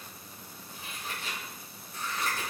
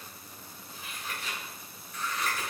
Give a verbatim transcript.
(no speech)